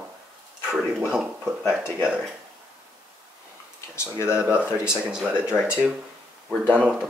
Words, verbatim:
pretty well put back together. Okay, so I'll give that about thirty seconds to let it dry too. We're done with the